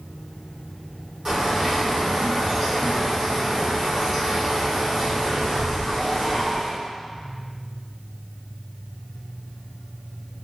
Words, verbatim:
(no speech)